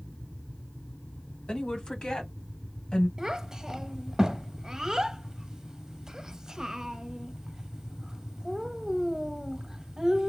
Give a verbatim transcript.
then he would forget. And Nothing. Eh? Nothing. Ooh.